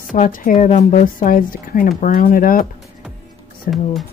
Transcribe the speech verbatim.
saute it on both sides to kind of brown it up. So